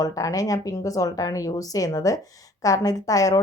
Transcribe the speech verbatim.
സോൾട്ടാണ്. ഞാൻ pink സോൾട്ടാണ് use ചെയ്യുന്നത്. കാരണം ഇത് തൈറോയ്ഡ്